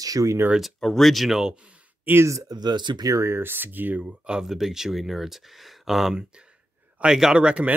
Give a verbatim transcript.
Chewy Nerds original is the superior S K U of the Big Chewy Nerds. Um, I gotta recommend